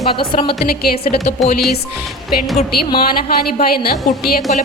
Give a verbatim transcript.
വധശ്രമത്തിന് കേസെടുത്ത പോലീസ്. പെൺകുട്ടി മാനഹാനി ഭയന്ന് കുട്ടിയെ കൊല